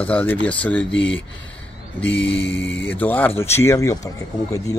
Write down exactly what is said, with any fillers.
La deviazione di, di Edoardo Cirio, perché comunque di